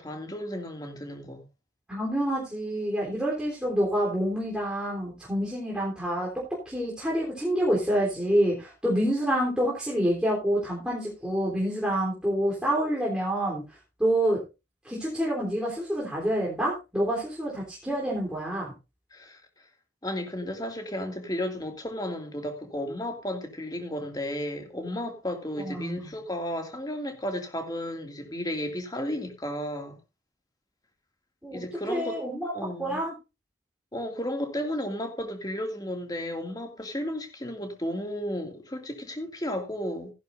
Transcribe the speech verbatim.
안 좋은 생각만 드는 거. 당연하지. 야, 이럴 때일수록 너가 몸이랑 정신이랑 다 똑똑히 차리고 챙기고 있어야지. 또 민수랑 또 확실히 얘기하고 단판 짓고 민수랑 또 싸우려면 또 기초 체력은 네가 스스로 다져야 된다? 너가 스스로 다 지켜야 되는 거야. 아니, 근데 사실 걔한테 빌려준 오천만 원도 나 그거 엄마 아빠한테 빌린 건데, 엄마 아빠도 이제 와, 민수가 상견례까지 잡은 이제 미래 예비 사위니까, 뭐 이제 그런 어떡해. 것, 엄마 아빠 어, 거야? 어, 그런 것 때문에 엄마 아빠도 빌려준 건데, 엄마 아빠 실망시키는 것도 너무 솔직히 창피하고,